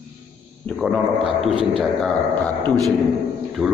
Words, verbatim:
Di kono ana batu sing jaka, batu sing